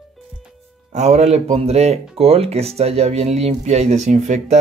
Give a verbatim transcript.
Ahora le pondré col que está ya bien limpia y desinfectada.